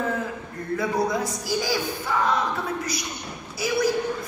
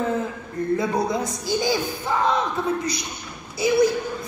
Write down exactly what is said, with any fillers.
Le beau gosse, il est fort comme un bûcheron. Et oui,